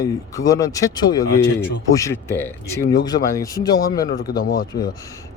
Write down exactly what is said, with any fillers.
그거는 최초 여기 아, 최초. 보실 때 예. 지금 여기서 만약에 순정 화면으로 이렇게 넘어가면